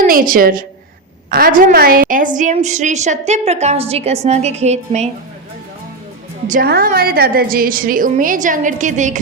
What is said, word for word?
Nature. आज हम आए एसडीएम श्री सत्य प्रकाश जी कस्मा के खेत में, जहां हमारे दादाजी श्री उमेश जांगड़ के देख